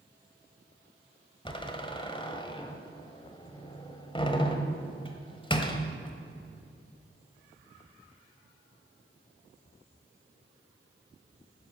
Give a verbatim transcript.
(no speech)